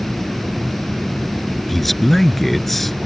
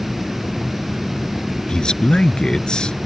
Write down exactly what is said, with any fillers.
His blankets